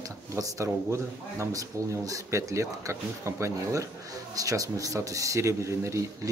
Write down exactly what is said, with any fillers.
две тысячи двадцать второго года нам исполнилось пять лет, как мы в компании эл эр. Сейчас мы в статусе серебряной